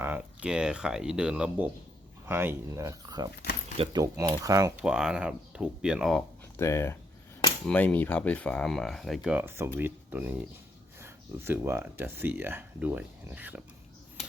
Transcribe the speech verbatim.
แก้ไขเดินระบบให้นะครับกระจกมองข้างขวานะครับถูกเปลี่ยนออกแต่ไม่มีพับไฟฟ้ามาแล้วก็สวิตช์ตัวนี้รู้สึกว่าจะเสียด้วยนะครับ